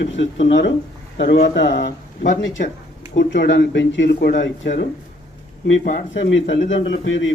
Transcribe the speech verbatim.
ఇస్తున్నారు. తర్వాత ఫర్నిచర్ కూర్చోవడానికి బెంచీలు కూడా ఇచ్చారు. మీ పాఠశాల మీ తల్లిదండ్రుల పేరు